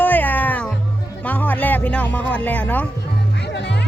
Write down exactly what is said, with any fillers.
อ้ยอ่ามาฮอดแล้วพี่น้องมาฮอดแล้วเนาะ